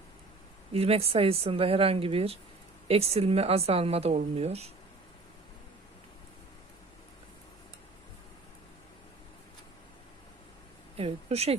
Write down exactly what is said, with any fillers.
İlmek sayısında herhangi bir eksilme, azalma da olmuyor. Evet, bu şekilde.